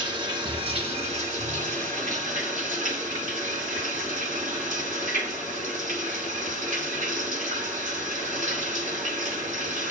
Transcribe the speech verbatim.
(no speech)